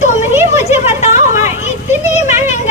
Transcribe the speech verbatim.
तुम ही मुझे बताओ, इतनी महंगाई